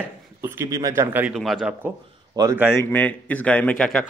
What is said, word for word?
उसकी भी मैं जानकारी दूंगा आज आपको। और गाय में, इस गाय में क्या क्या